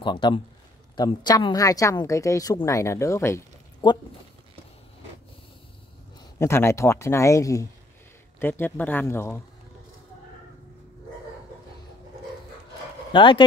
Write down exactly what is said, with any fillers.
khoảng tầm tầm trăm hai trăm cái cây sung này là đỡ phải quất. Nhưng thằng này thọt thế này thì Tết nhất mất ăn rồi. Đấy, cây